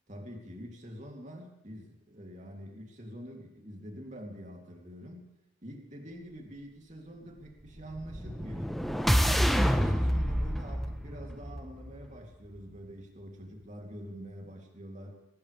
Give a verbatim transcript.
Tabii ki üç sezon var. Biz e, yani üç sezonu izledim ben diye hatırlıyorum. İlk dediğin gibi bir iki sezonda pek bir şey anlaşılmıyor. Böyle artık biraz daha anlamaya başlıyoruz. Böyle işte o çocuklar görünmeye başlıyorlar.